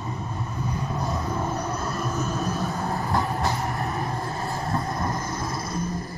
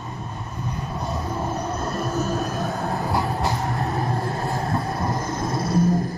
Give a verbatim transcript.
(no speech)